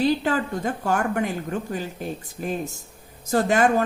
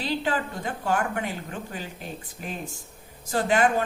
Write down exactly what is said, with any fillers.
beta to the carbonyl group will takes place. So there one